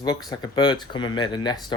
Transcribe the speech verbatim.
Looks like a bird's come and made a nest